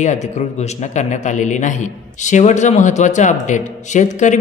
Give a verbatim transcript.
अधिकृत घोषणा करण्यात आलेली नाही. शेवटचा महत्त्वाचा अपडेट, शेतकरी